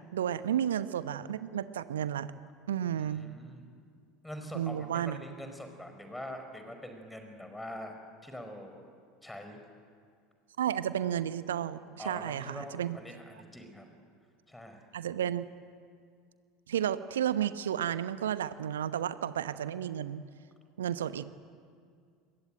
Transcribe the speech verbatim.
ด้วยไม่มีเงินสดอ่ะไม่มาจับเงินละอืมเงินสดเอาเป็นกรณีเงินสดก่อนหรือว่าหรือว่าเป็นเงินแต่ว่าที่เราใช้ใช่อาจจะเป็นเงินดิจิตอลใช่ค่ะอาจจะเป็นอันนี้อันนี้จริงครับใช่อาจจะเป็นที่เราที่เรามี คิว อาร์ นี่มันก็ระดับนึงแล้วแต่ว่าต่อไปอาจจะไม่มีเงินเงินสดอีก